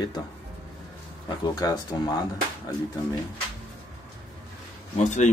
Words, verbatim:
Para colocar as tomadas ali também. Mostrei